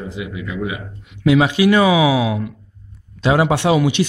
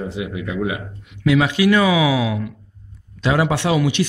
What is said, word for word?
Es espectacular. Me imagino, te habrán pasado muchísimas